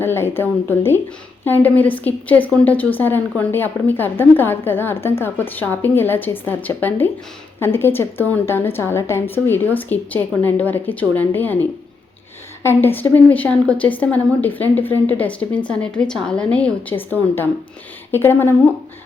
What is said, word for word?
అయితే ఉంటుంది. అండ్ మీరు స్కిప్ చేసుకుంటూ చూసారనుకోండి అప్పుడు మీకు అర్థం కాదు కదా, అర్థం కాకపోతే షాపింగ్ ఎలా చేస్తారు చెప్పండి. అందుకే చెప్తూ ఉంటాను చాలా టైమ్స్ వీడియో స్కిప్ చేయకుండా ఎండ్ వరకు చూడండి అని. అండ్ డస్ట్బిన్ విషయానికి వచ్చేస్తే మనము డిఫరెంట్ డిఫరెంట్ డస్ట్బిన్స్ అనేటివి చాలానే యూజ్ చేస్తూ ఉంటాం. ఇక్కడ మనము